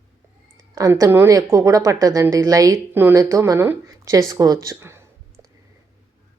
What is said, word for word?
అంత నూనె ఎక్కువ కూడా పట్టదండి, లైట్ నూనెతో మనం చేసుకోవచ్చు.